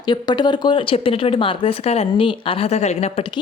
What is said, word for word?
ఇప్పటి వరకు చెప్పినటువంటి మార్గదర్శకాలన్నీ అర్హత కలిగినప్పటికీ